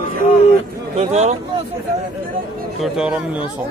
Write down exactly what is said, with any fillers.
to'rt yarim to'rt yarim million so'm.